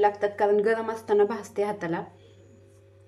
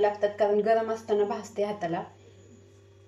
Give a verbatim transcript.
लागतात कारण गरम असताना भाजते हाताला.